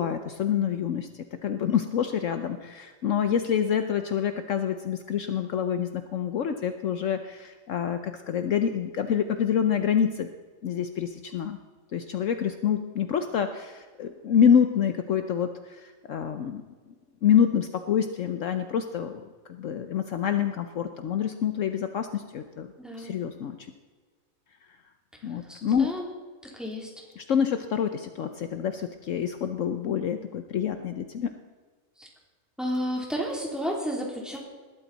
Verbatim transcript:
особенно в юности. Это как бы, ну, сплошь и рядом. Но если из-за этого человек оказывается без крыши над головой в незнакомом городе, это уже, а, как сказать, гори- опре- определенная граница здесь пересечена. То есть человек рискнул не просто э, минутной какой-то вот ам, минутным спокойствием, да, не просто как бы эмоциональным комфортом, он рискнул твоей безопасностью, это Да. серьезно очень. Вот. Ну, Да, так и есть. что насчет второй этой ситуации, когда все-таки исход был более такой приятный для тебя? А, Вторая ситуация заключалась